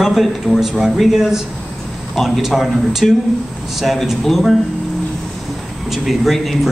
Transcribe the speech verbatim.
Trumpet, Doris Rodriguez. On guitar number two, Savage Bloomer, which would be a great name for